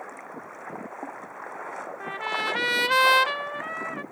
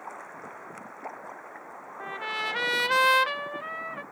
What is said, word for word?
(no speech)